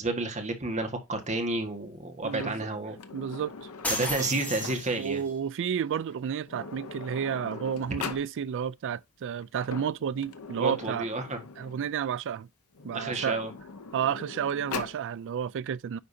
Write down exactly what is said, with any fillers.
الأسباب اللي خلّتني إن أنا أفكّر تاني و وأبعد عنها بالضبط، و بالضبط. فده تأثير تأثير فعلي يعني. وفي برضه الأغنية بتاعة ميكي اللي هي هو محمود الليثي اللي هو بتاعة بتاعة المطوة دي، اللي هو المطوة دي بتاع آه. الأغنية دي أنا باعشقها، آخر باعشقها. الشقاوة. آه، آخر الشقاوة دي أنا باعشقها، اللي هو فكرة إن